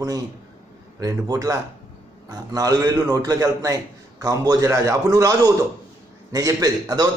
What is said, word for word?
రెండు పూట్ల నాలుగు వేలు నోట్లోకి వెళ్తున్నాయి, కాంబోజ రాజా. అప్పుడు నువ్వు రాజు అవుతావు. నేను చెప్పేది అదో